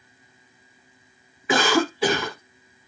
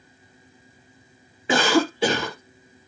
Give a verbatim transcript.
(no speech)